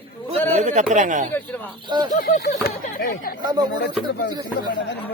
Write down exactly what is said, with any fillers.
கத்துறாங்க.